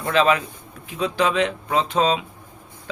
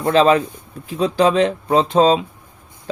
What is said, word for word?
তারপরে আবার কি করতে হবে, প্রথম